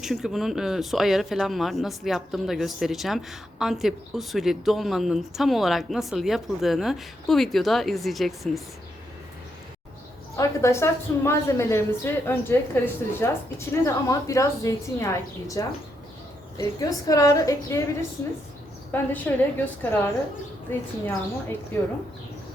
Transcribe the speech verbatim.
Çünkü bunun e, su ayarı falan var. Nasıl yaptığımı da göstereceğim. Antep usulü dolmanın tam olarak nasıl yapıldığını bu videoda izleyeceksiniz. Arkadaşlar tüm malzemelerimizi önce karıştıracağız. İçine de ama biraz zeytinyağı ekleyeceğim. E, göz kararı ekleyebilirsiniz. Ben de şöyle göz kararı zeytinyağımı ekliyorum.